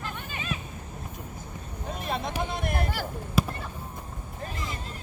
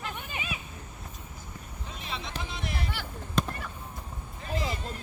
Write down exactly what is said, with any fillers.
안 나타나네.